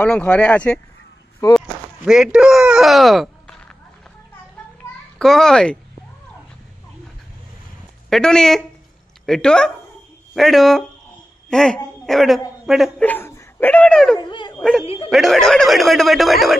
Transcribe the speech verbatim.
हम घरे आछे ओ बेटू कई बेटू नहीं बेटू बेटू हे बेटू बेटू बेटू बेटू बेटू बेटू बेटू बेटू बेटू बेटू बेटू बेटू